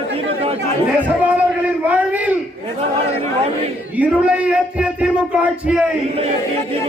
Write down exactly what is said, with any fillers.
நெசவாளர்களின் வாழ்வில் இருளை ஏற்றிய திமுக ஆட்சியை